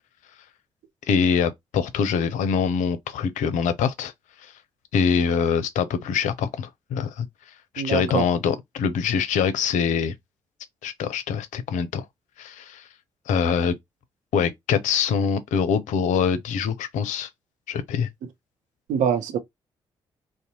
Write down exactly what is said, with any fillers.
Et à Porto, j'avais vraiment mon truc, euh, mon appart. Et euh, c'était un peu plus cher par contre. Euh, je dirais D'accord. dans, dans le budget, je dirais que c'est. J'étais j'étais resté combien de temps? Euh, ouais, quatre cents euros pour euh, dix jours, je pense. Je vais payer. Bah, ça